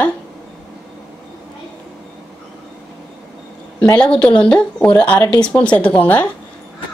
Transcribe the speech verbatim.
மிளகுத்தூள் வந்து ஒரு அரை டீஸ்பூன் சேர்த்துக்கோங்க.